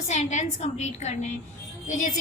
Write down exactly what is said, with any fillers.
Sentence complete करना है। तो जैसे